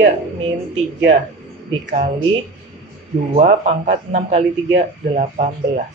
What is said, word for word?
Ya, min tiga dikali dua pangkat enam kali tiga, delapan belas.